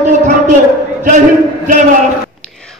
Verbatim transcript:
Jai Hind Jai Maharashtra.